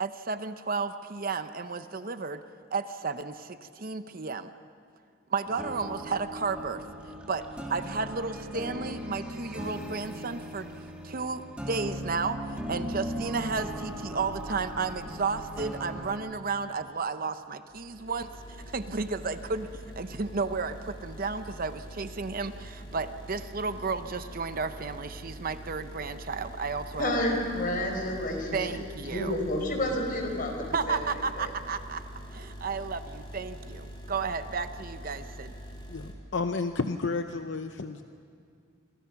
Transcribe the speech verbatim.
at seven twelve p m and was delivered at seven sixteen p m My daughter almost had a car birth, but I've had little Stanley, my two-year-old grandson, for two days now, and Justina has T T all the time. I'm exhausted. I'm running around. I've, I lost my keys once because I couldn't, I didn't know where I put them down because I was chasing him. But this little girl just joined our family. She's my third grandchild. I also have. Congratulations. Thank you. Beautiful. She wasn't beautiful. I love you. Thank you. Go ahead. Back to you guys, Sid. Um, and congratulations.